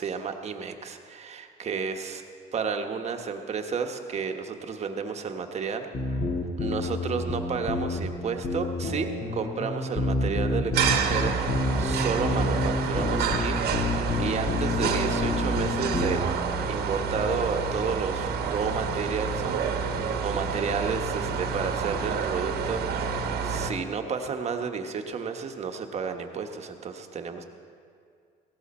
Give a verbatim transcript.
se llama IMEX, que es para algunas empresas que nosotros vendemos el material. Nosotros no pagamos impuesto, sí compramos el material del extranjero, solo manufacturamos aquí, y antes de dieciocho meses de importado todos los raw materials o, o materiales este, para hacer el producto, si no pasan más de dieciocho meses no se pagan impuestos. Entonces tenemos